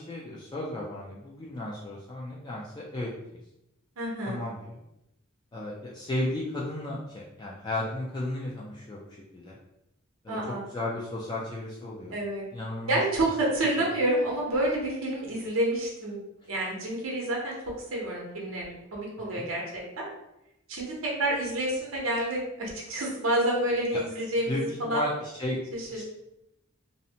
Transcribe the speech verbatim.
Şey diyor, söz ver bana diyor. Bugünden sonra sana ne dense evet diyeceksin. Hı hı. Tamam diyor. Eee, ya sevdiği kadınla şey, yani hayatının kadınıyla tanışıyor bu şekilde. Eee, çok A! güzel bir sosyal çevresi oluyor. Evet. Yani, İnanılmaz çok işte hatırlamıyorum ama böyle bir film izlemiştim. Yani, Jim Carrey'i zaten çok seviyorum filmlerini. Komik Hı oluyor hı. gerçekten. Şimdi tekrar izleyesim de geldi açıkçası. Bazen böyle ne Ya, büyük izleyeceğimizi falan ihtimal şey, şaşır